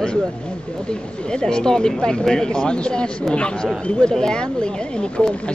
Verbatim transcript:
Daar staan die pakken en dan zie je de rode wandelingen en die komen